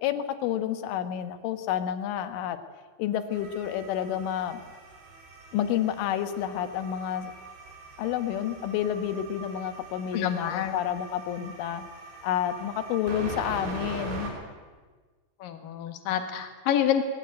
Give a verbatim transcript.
eh, makatulong sa amin. Naku, sana nga at in the future, eh, talagang ma maging maayos lahat ang mga alam mo yun, availability ng mga Oo kapamilya namin naman. para makapunta at makatulong sa amin. Mm, at ayun